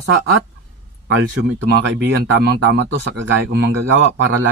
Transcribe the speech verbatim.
At kalsyum ito mga kaibigan, tamang tama to sa kagaya kong manggagawa para